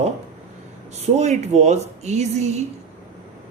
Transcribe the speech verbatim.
So it was easy